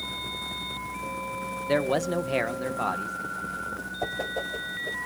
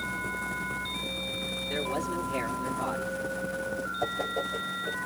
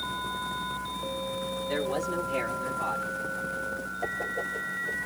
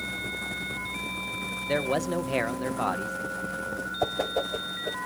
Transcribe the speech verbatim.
There was no hair on their bodies.